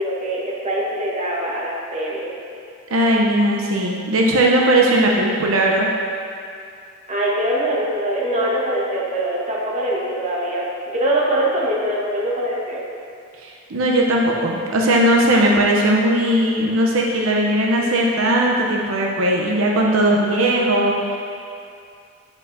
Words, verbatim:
que está entregada a las series. Ay, mija, sí. De hecho, él no apareció en la película, ¿verdad? Ay, yo no lo he visto todavía. No, no apareció, pero tampoco lo he visto todavía. Yo creo que por eso mismo, porque no apareció. No, yo tampoco. O sea, no sé, me pareció muy, no sé, que la vinieran a hacer tanto tiempo después y ya con todos viejos.